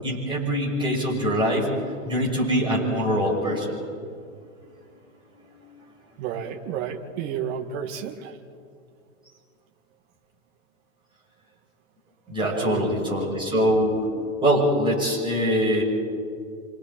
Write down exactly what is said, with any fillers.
in every case of your life, you need to be an honorable person. Right, right. Be your own person. Yeah, totally, totally. So, well, let's uh,